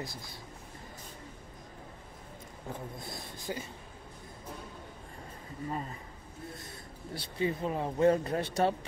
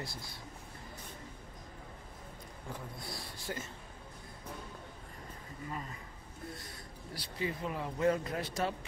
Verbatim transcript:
tesis. No, these people are well dressed up.